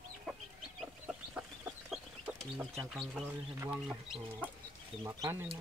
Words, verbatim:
Ini cangkang telur saya buang, oh, dimakan ini.